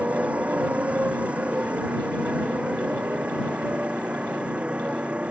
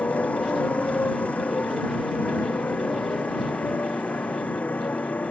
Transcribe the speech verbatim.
(no speech)